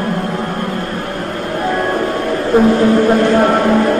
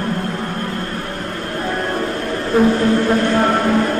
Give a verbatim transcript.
Thank you.